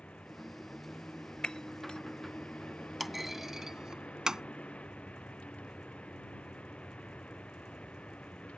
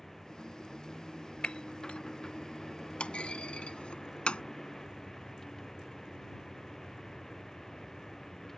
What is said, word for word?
(no speech)